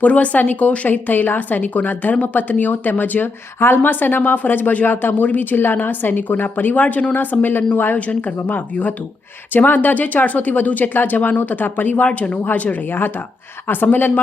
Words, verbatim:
પૂર્વ સૈનિકો, શહીદ થયેલા સૈનિકોના ધર્મપત્નીઓ તેમજ હાલમાં સેનામાં ફરજ બજાવતા મોરબી જિલ્લાના સૈનિકોના પરિવારજનોના સંમેલનનું આયોજન કરવામાં આવ્યું હતું, જેમાં અંદાજે ચારસોથી વધુ જેટલા જવાનો તથા પરિવારજનો હાજર રહ્યા હતા. આ સંમેલનમાં